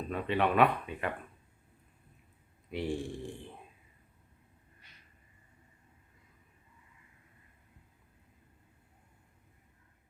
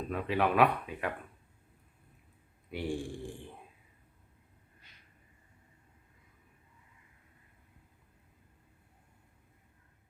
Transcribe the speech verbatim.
น้องพี่น้องเนาะนี่ครับนี่